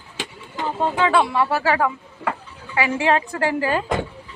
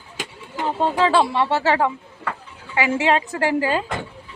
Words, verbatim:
അപകടം അപകടം വണ്ടി ആക്സിഡന്റ്